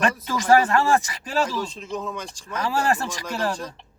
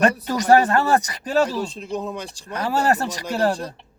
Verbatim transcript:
Bitta ursangiz hammasi chiqib keladi. Haydovchilik guvohnomangiz chiqmaydi. Hamma narsam chiqib keladi.